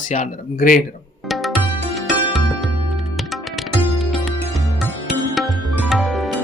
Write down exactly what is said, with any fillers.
சியா நிறம், கிரே நிறம்.